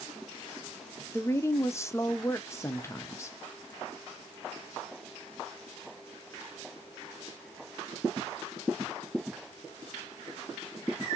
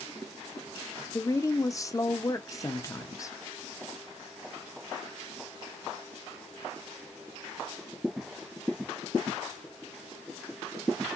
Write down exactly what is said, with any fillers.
The reading was slow work sometimes.